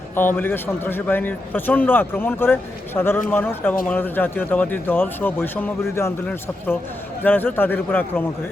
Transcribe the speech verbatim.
আওয়ামী লীগের সন্ত্রাসী বাহিনীর প্রচণ্ড আক্রমণ করে সাধারণ মানুষ এবং বাংলাদেশ জাতীয়তাবাদী দল সহ বৈষম্য বিরোধী আন্দোলনের ছাত্র যারা আছে তাদের উপর আক্রমণ করে।